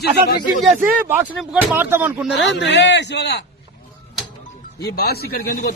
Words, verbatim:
Drinking చేసి box నింపుకొని మారుతాం అనుకున్నారు. ఈ బాక్స్ ఇక్కడికి ఎందుకు